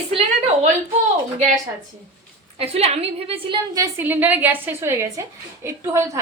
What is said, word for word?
সিলিন্ডারটা অল্প গ্যাস আছে। অ্যাকচুয়ালি আমি ভেবেছিলাম যে সিলিন্ডারে গ্যাস শেষ হয়ে গেছে, একটু হয়তো